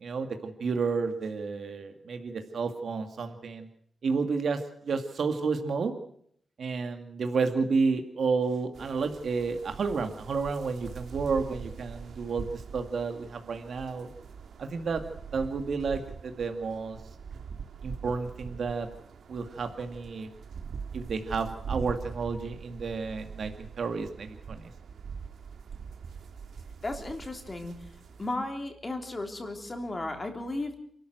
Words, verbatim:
you know, the computer, the maybe the cell phone, something. It will be just just so so small, and the rest will be all analog, uh, a hologram, a hologram when you can work, when you can do all the stuff that we have right now. I think that that will be like the, the most important thing that will happen if if they have our technology in the nineteen thirties, nineteen twenties. That's interesting. My answer is sort of similar. I believe